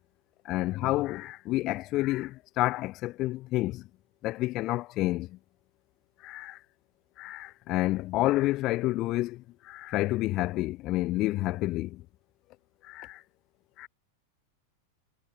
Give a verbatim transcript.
and how we actually start accepting things that we cannot change. And all we try to do is try to be happy. I mean, live happily.